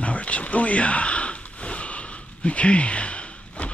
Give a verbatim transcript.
Now it's, oh yeah. Okay.